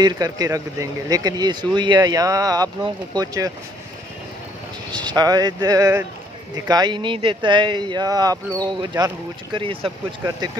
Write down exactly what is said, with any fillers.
फिर करके रख देंगे। लेकिन ये सुई है यहाँ आप लोगों को कुछ शायद दिखाई नहीं देता है, या आप लोग जानबूझकर ये सब कुछ करते।